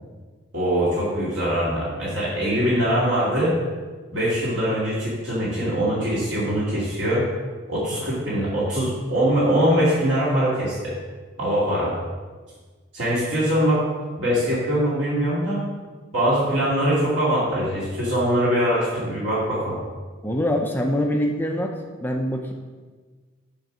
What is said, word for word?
O çok büyük zararlar. Mesela elli bin liram vardı. beş yıldan önce çıktığın için onu kesiyor, bunu kesiyor. otuz kırk bin, otuz, on on beş bin liram para kesti. Hava para. Sen istiyorsan bak, BES yapıyor mu bilmiyorum da bazı planlara çok avantajlı. İstiyorsan onları bir araştır, bir bak bakalım. Olur abi, sen bana bir linklerini at. Ben bir bakayım.